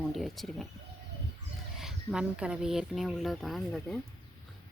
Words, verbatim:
மூடி வச்சுருவேன். மண் கலவை ஏற்கனவே உள்ளதாக இருந்தது,